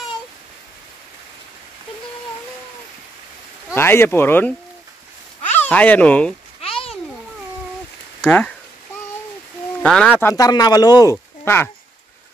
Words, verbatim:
Ayo purun. Ayo nu. Hah? Nana tantar na balu. Pa.